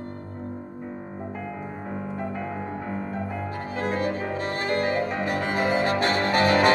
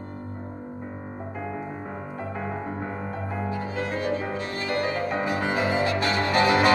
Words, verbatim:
(no speech)